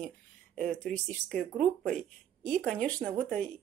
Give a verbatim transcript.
туристической группой. И, конечно, вот